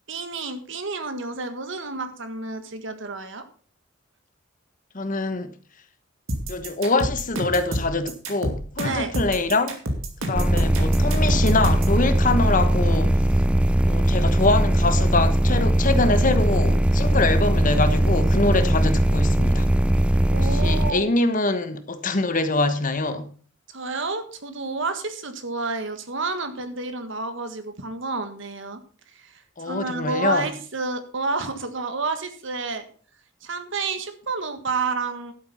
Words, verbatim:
삐님, 삐님은 요새 무슨 음악 장르 즐겨 들어요? 저는 요즘 오아시스 노래도 자주 듣고 콜드플레이랑 그다음에 뭐 톰미 씨나 로일 카노라고 뭐 제가 좋아하는 가수가 새로, 최근에 새로 싱글 앨범을 내가지고 그 노래 자주 듣고 있습니다. 혹시 A님은 어떤 노래 좋아하시나요? 저요? 저도 오아시스 좋아해요. 좋아하는 밴드 이름 나와가지고 반가웠네요. 어 저는 정말요? 오아시스, 오아, 잠깐만, 오아시스의 샴페인 슈퍼노바랑